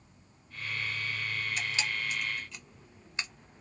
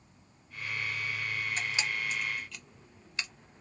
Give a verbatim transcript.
(no speech)